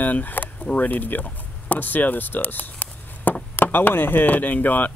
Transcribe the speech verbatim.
And we're ready to go. Let's see how this does. I went ahead and got